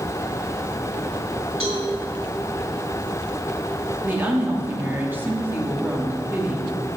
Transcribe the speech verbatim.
The unhealthy marriage sympathy will grow. Vivi.